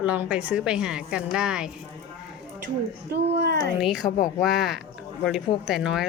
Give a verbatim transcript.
ลองไปซื้อไปหากันได้ถูกด้วยตรงนี้เขาบอกว่าบริโภคแต่น้อย